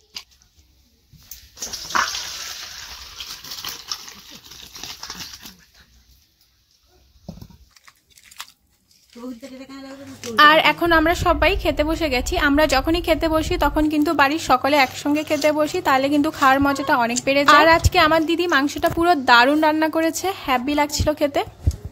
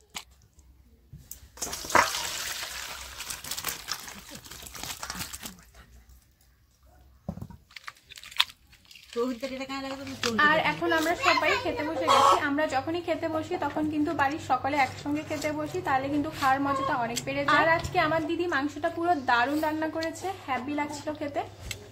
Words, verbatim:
আর এখন আমরা সবাই খেতে বসে গেছি। আমরা যখনই খেতে বসি তখন কিন্তু বাড়ির সকলে একসঙ্গে খেতে বসি, তাহলে কিন্তু খাওয়ার মজাটা অনেক বেড়ে যায়। আর আজকে আমার দিদি মাংসটা পুরো দারুণ রান্না করেছে, হ্যাপি লাগছিল খেতে।